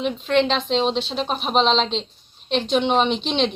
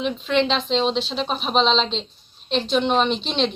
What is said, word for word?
Friend আছে, ওদের সাথে কথা বলা লাগে, এর জন্য আমি কিনে দিই।